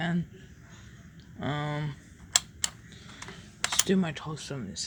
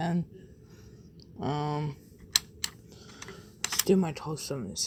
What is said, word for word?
And um, let's do my toast on this.